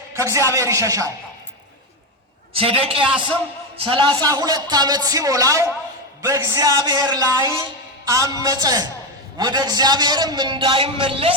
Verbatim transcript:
ከእግዚአብሔር ይሸሻል። ሴዴቅያስም ሰላሳ ሁለት ዓመት ሲሞላው በእግዚአብሔር ላይ አመፀ፣ ወደ እግዚአብሔርም እንዳይመለስ